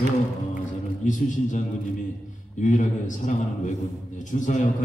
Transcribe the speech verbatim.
어, 저는 이순신 장군님이 유일하게 사랑하는 왜군 네, 준사 역할